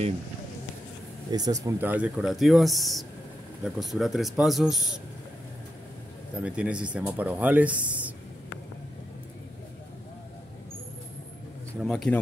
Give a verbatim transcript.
estas puntadas decorativas, la costura tres pasos, también tiene sistema para ojales. Es una máquina